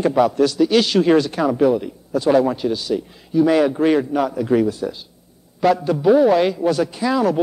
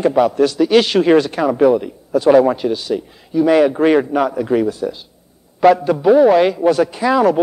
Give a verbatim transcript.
about this. The issue here is accountability. That's what I want you to see. You may agree or not agree with this. But the boy was accountable